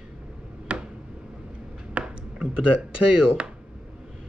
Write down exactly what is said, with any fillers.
But that tail